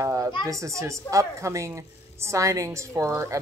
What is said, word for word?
Uh, this is his upcoming signings for